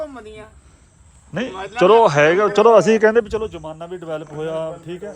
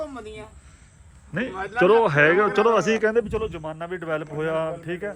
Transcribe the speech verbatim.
ਘੁੰਮਦੀਆਂ ਨਹੀਂ ਚਲੋ ਹੈਗਾ ਚਲੋ ਅਸੀਂ ਕਹਿੰਦੇ ਵੀ ਚਲੋ ਜ਼ਮਾਨਾ ਵੀ ਡਿਵੈਲਪ ਹੋਇਆ ਠੀਕ ਹੈ